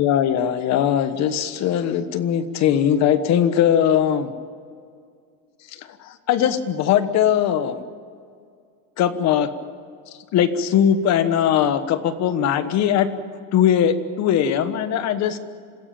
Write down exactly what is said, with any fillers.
Yeah, yeah, yeah. Just uh, let me think. I think uh, I just bought a cup, uh, like soup and a cup of uh, Maggie at two a two a m and I just